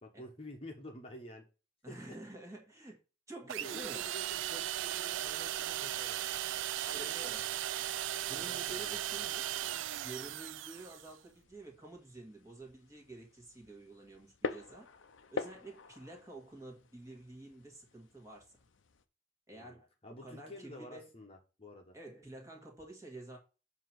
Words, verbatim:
Bak bunu bilmiyordum ben yani. Çok kötü değil mi? Görünürlüğü azaltabileceği ve kamu düzenini bozabileceği gerekçesiyle uygulanıyormuş bu ceza. Özellikle plaka okunabilirliğinde sıkıntı varsa. Eğer ha, bu, bu kadar Türkiye'de de var aslında bu arada. Evet, plakan kapalıysa ceza